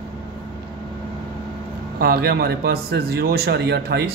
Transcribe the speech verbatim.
आ गया हमारे पास ज़ीरो इशारिया अट्ठाईस।